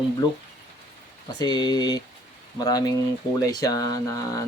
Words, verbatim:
blue kasi maraming kulay siya na